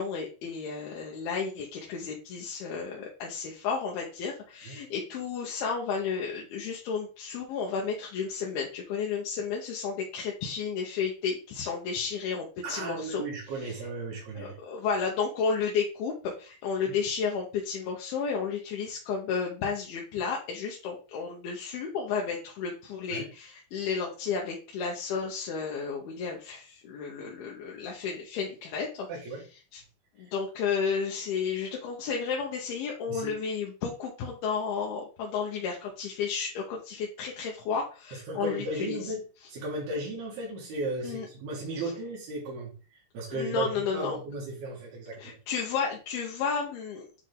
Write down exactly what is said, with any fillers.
et et heu, l'ail et quelques épices, heu, assez forts, on va dire et tout ça, on va le juste en dessous, on va mettre du msemen. Tu connais le msemen? Ce sont des crêpes fines et feuilletées qui sont déchirées en petits Ah oui, morceaux. oui, je connais ça, oui, oui, je connais. Heu, voilà, donc on le découpe, on le Mmh. déchire en petits morceaux et on l'utilise comme, heu, base du plat et juste en en dessus, on va mettre le poulet, Ouais. les lentilles avec la sauce, heu, où il y a f le le le le la fei fenugrette. Tac, ouais. Donc heu, c'est je te conseille vraiment d'essayer. On le C'est met beaucoup pendant pendant l'hiver quand il fait ch quand il fait très, très froid, Ça se fait on comme un tagine, en l'utilise. fait? C'est comme un tagine, en fait? Ou c'est, heu, c'est Mmh. c'est comment? C'est mijoté? C'est comment? Parce que je vois Non, non, non, pas non. comment c'est fait, en fait, exactement. Tu vois tu vois, mmh